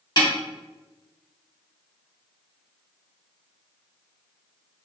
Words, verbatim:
(no speech)